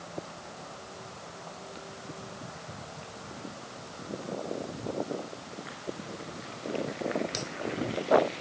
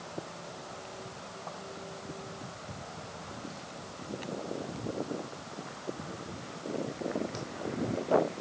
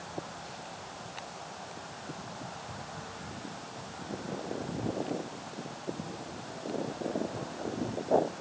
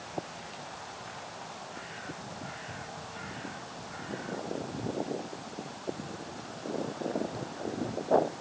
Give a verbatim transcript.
(no speech)